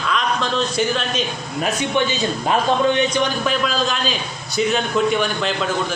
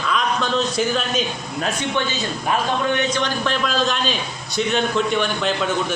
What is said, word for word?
ఆత్మను శరీరాన్ని నశింపజేసి నరకములో వేసేవానికి భయపడాలి కానీ శరీరాన్ని కొట్టేవానికి భయపడకూడదు.